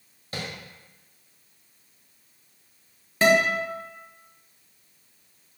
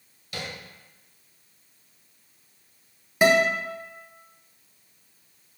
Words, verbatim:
(no speech)